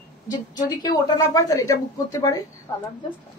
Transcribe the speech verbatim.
যদি কেউ ওটা না পায় তাহলে এটা বুক করতে পারে।